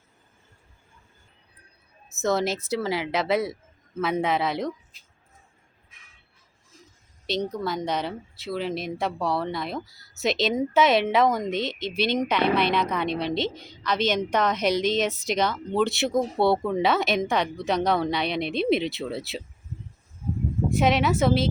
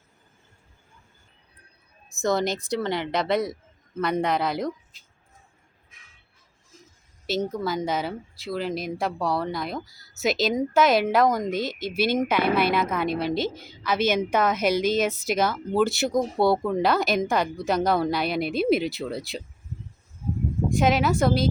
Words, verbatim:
So next మన double మందారాలు, pink మందారం చూడండి ఎంత బాగున్నాయో. సో ఎంత ఎండ ఉంది ఈవినింగ్ టైం అయినా కానివ్వండి, అవి ఎంత హెల్దీయెస్ట్గా ముడుచుకుపోకుండా ఎంత అద్భుతంగా ఉన్నాయి అనేది మీరు చూడొచ్చు. సరేనా? సో మీ